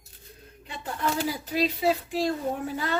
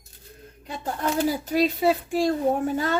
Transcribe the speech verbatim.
Got the oven at three fifty warming up.